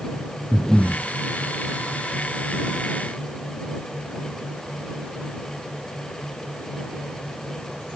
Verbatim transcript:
Mhm.